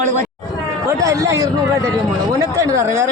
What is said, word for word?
photo எல்லாம் இருநூறுவா தெரியுமா உனக்கு வேற